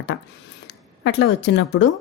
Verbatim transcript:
అట్లా వచ్చినప్పుడు